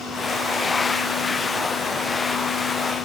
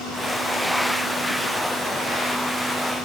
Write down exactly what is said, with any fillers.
(no speech)